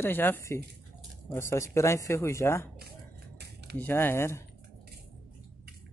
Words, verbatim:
Já, filho. É só esperar enferrujar. Já era.